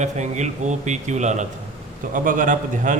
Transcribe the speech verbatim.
F angle O P Q लाना था। तो अब अगर आप ध्यान